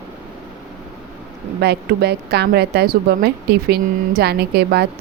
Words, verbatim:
back to back काम रहता है सुबह में टिफ़िन जाने के बाद,